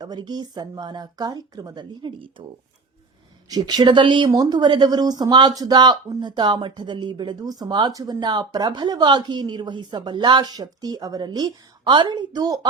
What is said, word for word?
ಅವರಿಗೆ ಸನ್ಮಾನ ಕಾರ್ಯಕ್ರಮದಲ್ಲಿ ನಡೆಯಿತು. ಶಿಕ್ಷಣದಲ್ಲಿ ಮುಂದುವರೆದವರು ಸಮಾಜದ ಉನ್ನತ ಮಟ್ಟದಲ್ಲಿ ಬೆಳೆದು ಸಮಾಜವನ್ನ ಪ್ರಬಲವಾಗಿ ನಿರ್ವಹಿಸಬಲ್ಲ ಶಕ್ತಿ ಅವರಲ್ಲಿ ಅರಳಿದ್ದು